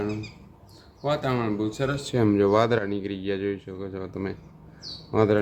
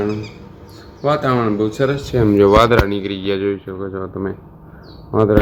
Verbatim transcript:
વાતાવરણ બહુ સરસ છે. એમ જો વાદળા નીકળી ગયા, જોઈ શકો છો તમે વાદળા.